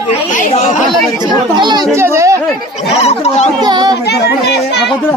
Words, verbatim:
ఇచ్చేది